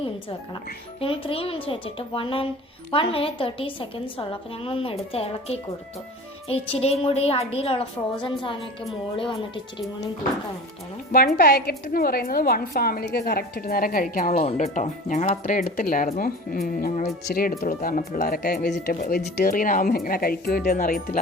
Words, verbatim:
Minutes വെക്കണം. ഞങ്ങൾ three minutes വെച്ചിട്ട് one and one minute thirty seconds ഉള്ളു. അപ്പോൾ ഞങ്ങളൊന്ന് എടുത്ത് ഇളക്കി കൊടുത്തു. ഇച്ചിരിയും കൂടി അടിയിലുള്ള ഫ്രോസൺ സാധനമൊക്കെ മുകളിൽ വന്നിട്ട് ഇച്ചിരിയും കൂടി കുക്കാനായിട്ടാണ്. വൺ പാക്കറ്റ് എന്ന് പറയുന്നത് വൺ ഫാമിലിക്ക് കറക്റ്റ് ഒരു നേരം കഴിക്കാനുള്ളതുണ്ട് കേട്ടോ. ഞങ്ങൾ അത്ര എടുത്തില്ലായിരുന്നു, ഞങ്ങൾ ഇച്ചിരി എടുത്തുള്ളൂ. കാരണം പിള്ളേരൊക്കെ വെജിറ്റബിൾ വെജിറ്റേറിയൻ ആകുമ്പോൾ എങ്ങനെ കഴിക്കുമല്ലോ എന്ന് അറിയത്തില്ല.